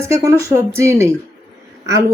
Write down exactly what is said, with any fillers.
আজকে কোনো সবজি নেই, আলু